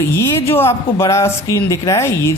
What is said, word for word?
ये जो आपको बड़ा स्क्रीन दिख रहा है ये